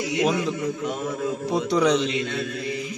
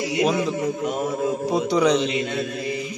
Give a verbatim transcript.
ಒಂದು ಪುತ್ತೂರಲ್ಲಿ